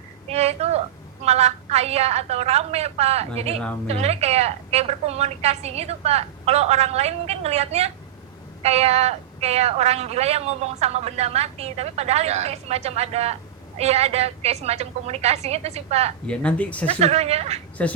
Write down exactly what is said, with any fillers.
dia itu malah kaya atau rame Pak. Malah jadi sebenarnya kayak kayak berkomunikasi gitu Pak. Kalau orang lain mungkin ngelihatnya kayak kayak orang gila yang ngomong sama benda mati, tapi padahal ya. Itu kayak semacam ada ya ada kayak semacam komunikasi itu sih Pak. Ya nanti sesu- sesudah